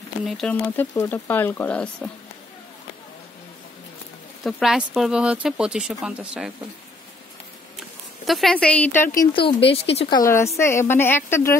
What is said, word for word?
এটার মধ্যে পুরোটা পার্ল করা আছে। তো প্রাইস পড়বে হচ্ছে পঁচিশশো পঞ্চাশ টাকা করে। তো ফ্রেন্ডস এইটার কিন্তু বেশ কিছু কালার আছে, মানে একটা ড্রেস